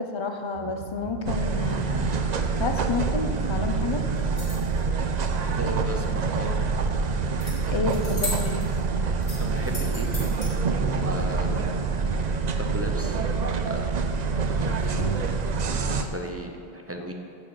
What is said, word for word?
بصراحة، بس ممكن بس ممكن على محمد ايه اللي بتحبه؟ بحب الدين وباكل لبس، بالنسبة لي حلوين.